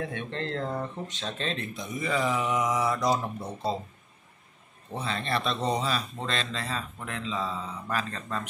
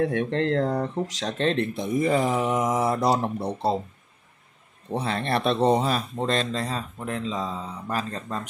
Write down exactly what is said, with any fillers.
Giới thiệu cái khúc xạ kế điện tử đo nồng độ cồn của hãng Atago ha, model đây ha, model là ban gạch ba